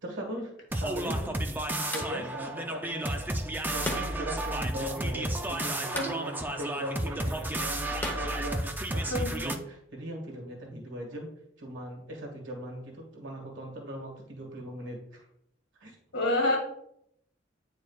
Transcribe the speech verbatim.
Terus aku whole life I've been buying my time. Then I realised this reality is crucified. Media stylized, dramatized life and keep the populace previously preoccupied. Jadi yang filmnya tadi dua jam cuman eh satu jaman gitu, cuman aku tonton dalam waktu tiga puluh lima menit.